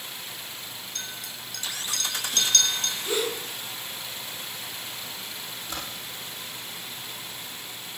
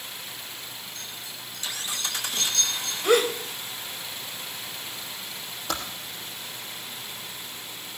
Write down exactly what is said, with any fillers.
(no speech)